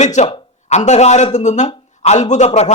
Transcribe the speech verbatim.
വെളിച്ചം അന്ധകാരത്തിൽ നിന്ന് അത്ഭുത പ്രകാശം